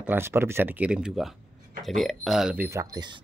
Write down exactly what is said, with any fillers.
transfer bisa dikirim juga. Jadi uh, lebih praktis.